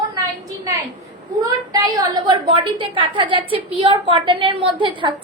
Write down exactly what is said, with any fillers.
Ninety nine পুরোটাই all over বডিতে কাঁথা যাচ্ছে, পিওর কটনের মধ্যে থাকছে।